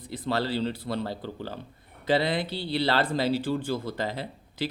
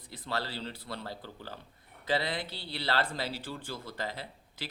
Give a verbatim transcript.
Smaller units one micro coulomb. कह रहे हैं कि ये लार्ज मैग्नीट्यूड जो होता है, ठीक